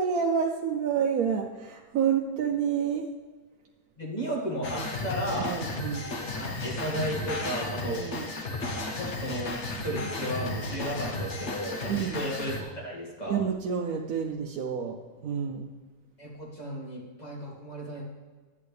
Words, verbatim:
山すごいわ、本当に。でにおくもあったら、餌代とか、あと、そのストレスは必要なかったですけど、自分で雇えるじゃないですか。もちろん雇えるでしょう。うん。猫ちゃんにいっぱい囲まれたい。